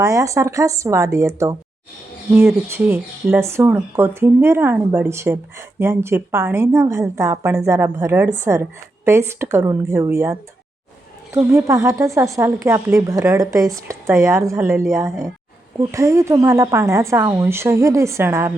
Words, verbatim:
पायासारखा स्वाद येतो. मिरची, लसूण, कोथिंबीर आणि बडीशेप यांची पाणी न घालता आपण जरा भरडसर पेस्ट करून घेऊयात. तुम्ही पाहतच असाल की आपली भरड पेस्ट तयार झालेली आहे. कुठेही तुम्हाला पाण्याचा अंशही दिसणार नाही.